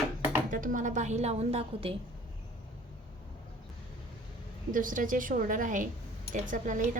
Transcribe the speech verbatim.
आता तुम्हाला बाही लावून दाखवते. दुसरं जे शोल्डर आहे त्याचं आपल्याला इथं